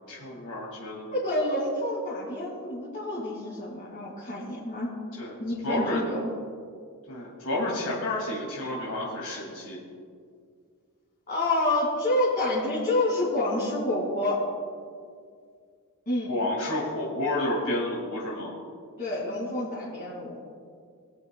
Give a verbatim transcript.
听着觉得这个龙凤打边炉到底是什么？让我看一眼啊，对，一主要是对，主要是前面几个听着好像很神奇。哦，这感觉就是广式火锅。嗯，广式火锅就是边炉是吗？对，龙凤打边炉。